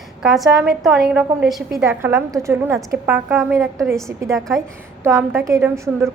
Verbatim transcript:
কাঁচা আমের তো অনেক রকম রেসিপি দেখালাম, তো চলুন আজকে পাকা আমের একটা রেসিপি দেখাই। তো আমটাকে এরকম সুন্দর